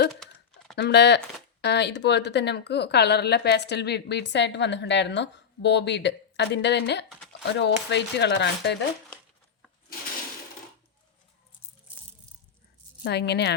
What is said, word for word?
നമ്മുടെ ഇതുപോലത്തെ തന്നെ നമുക്ക് കളറിലെ പേസ്റ്റൽ ബീഡ് ബീഡ്സ് ആയിട്ട് വന്നിട്ടുണ്ടായിരുന്നു, ബോ ബീഡ്. അതിൻ്റെ തന്നെ ഒരു ഓഫ് വൈറ്റ് കളറാണ് കേട്ടോ ഇത്. ഇങ്ങനെയാണ്.